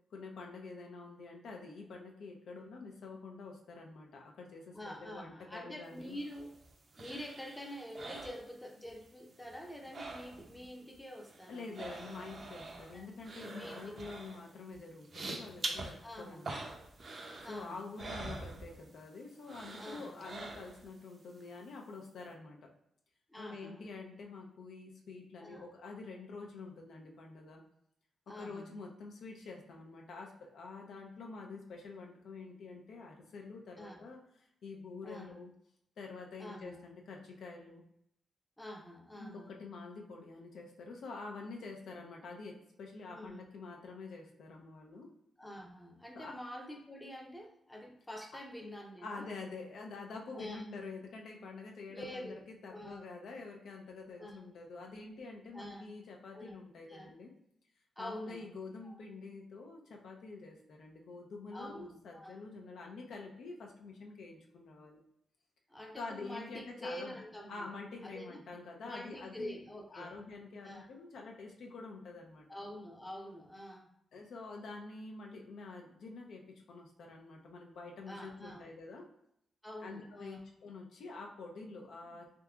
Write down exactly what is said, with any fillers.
కొనే పండగ ఏదైనా ఉంది అంటే అది ఈ పండగకి ఎక్కడున్నా మిస్ అవ్వకుండా వస్తారనమాట. అక్కడ చేసే ఆ! ఆ! స్పెషల్ వంటకాలు అంటే గానీ మీరు మీరెక్కడికైనా వెళ్లి జరుపుత జరుపుతారా? లేదంటే మీ మీ ఇంటికే వస్తారా? లేదు లేదండి. మా ఇంటికే వస్తారు. ఎందుకంటే ఇది మీ మా ఇంటికి. ఊర్లో మాత్రమే జరుగుతుంది. వాళ్ళెవరు ఆహా! జరుపుకోరనమాట. సో, ఆ ఆహా! ఊరి వాళ్ళ ప్రత్యేకత అది. సో, అందుకు ఆ! అందరూ కలిసినట్టు ఉంటుంది అని అప్పుడొస్తారనమాట. ఆహా! మేమేంటి అంటే మాకు ఈ స్వీట్లని ఆ! ఒక అది రెండు రోజులుంటుందండి పండగ. ఒక ఆహా! రోజు మొత్తం స్వీట్స్ చేస్తామనమాట. ఆ స్పె ఆ దాంట్లో మాది స్పెషల్ వంటకం ఏంటి అంటే అరిసెలు, ఆ! తర్వాత ఈ ఆ! బూరెలు, తర్వాత ఇది ఆహా! చేస్తాంటే కర్జికాయలు, ఆహా! ఆహా! ఇంకొకటి మాల్‌ది పొడి అని చేస్తారు. సో, అవన్నీ చేస్తారనమాట. అది ఎస్పెషల్లీ ఆ హ్మ్. పండగకి మాత్రమే చేస్తారు అమ్మ వాళ్ళు. ఆహా! సో, అంటే ఆహ్, మాల్‌తి పొడి అంటే అది ఫస్ట్ టైమ్ విన్నాను నేను. అదే. అదే. దాదాపు ఆ! వినుంటారు. ఎందుకంటే ఈ పండగ చేయడం లేదు. అందరికి ఆ! తక్కువ గదా! ఎవరికీ అంతగా ఆ! తెలిసుండదు. అదేంటి అంటే ఆ! మనకి ఆ! చపాతీలుంటాయి ఆ! గదండీ! మామూలుగా ఈ అవునవును. గోధుమ ఆ! పిండితో చపాతీలు చేస్తారండి. గోధుమలు, అవును. ఆ! సజ్జలు, జొన్నలు అన్నీ కలిపి ఫస్ట్ మిషన్‌కేయించుకొని రావాలి. అంటే సో, ఇప్పుడు అది ఏంటి అంటే చాలా మల్టీగ్రెయిన్ అంటాం ఆ! మనం. మల్టీగ్రెయిన్ అదేనా? అంటాం కదా! అది అది మల్టీగ్రెయిన్. ఓకే. ఆరోగ్యానికి ఆ! ఆరోగ్యం, చాలా టేస్టీ కూడా ఉంటదనమాట. అవును. అవును. ఆ! ఆహ్, సో, దాన్ని మళ్ళీ మ జిన్నగ ఏపిచ్చుకొనొస్తారనమాట. మనకి బయట ఆ! మిషన్స్ ఆ! ఉంటాయి గదా! అవును. అందులో ఆ! వేయించుకొనొచ్చి ఆ పొడిలో ఆహ్